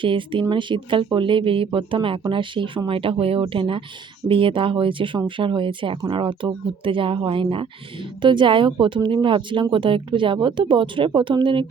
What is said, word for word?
শেষ দিন, মানে শীতকাল পড়লেই বেরিয়ে পড়তাম। এখন আর সেই সময়টা হয়ে ওঠে না, বিয়ে তা হয়েছে, সংসার হয়েছে, এখন আর অত ঘুরতে যাওয়া হয় না। তো যাই হোক, প্রথম দিন ভাবছিলাম কোথাও একটু যাব, তো বছরের প্রথম দিন একটু